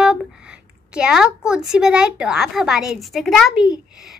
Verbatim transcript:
अब क्या कौन सी बताए तो आप हमारे इंस्टाग्राम भी